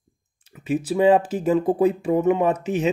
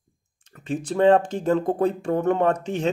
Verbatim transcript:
future में आपकी gun को कोई प्रॉब्लम आती है